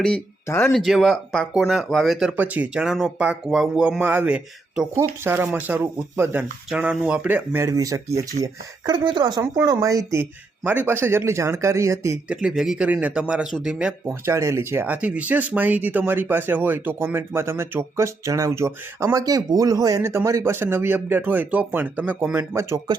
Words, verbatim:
ધાન જેવા પાકોના વાવેતર પછી ચણાનો પાક વાવવામાં આવે તો ખૂબ સારામાં સારું ઉત્પાદન ચણાનું આપણે મેળવી શકીએ છીએ। ખેડૂત મિત્રો, આ સંપૂર્ણ માહિતી મારી પાસે જેટલી જાણકારી હતી તેટલી ભેગી કરીને તમારા સુધી મેં પહોંચાડેલી છે। આથી વિશેષ માહિતી તમારી પાસે હોય તો કોમેન્ટમાં તમે ચોક્કસ જણાવજો। આમાં ક્યાંય ભૂલ હોય અને તમારી પાસે નવી અપડેટ હોય તો પણ તમે કોમેન્ટમાં ચોક્કસ